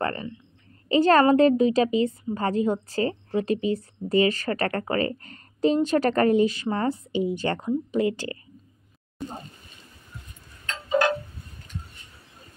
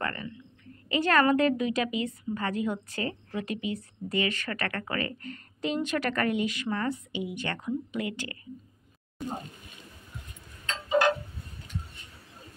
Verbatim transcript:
পারেন। এই যে আমাদের দুইটা পিস ভাজি হচ্ছে, প্রতি পিস দেড়শো টাকা করে, তিনশো টাকার ইলিশ মাছ এই যে এখন প্লেটে।